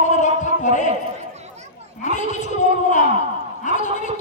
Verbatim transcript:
রক্ষা করে। আমি কিছু বলবো না, আমি